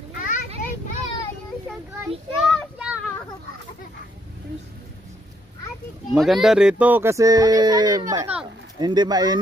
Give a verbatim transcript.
Maganda rito kasi ma hindi mainit.